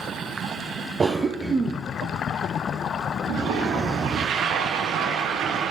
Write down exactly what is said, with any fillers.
(no speech)